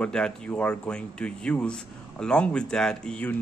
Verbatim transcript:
that you are going to use. Along with that, you